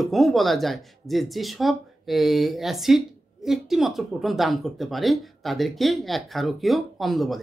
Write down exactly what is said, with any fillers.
এরকমও বলা যায় যে যেসব অ্যাসিড একটি মাত্র প্রোটন দান করতে পারে তাদেরকে এক ক্ষারকীয় অম্ল বলে।